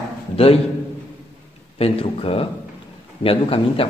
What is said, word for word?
Dă-i pentru că mi-aduc aminte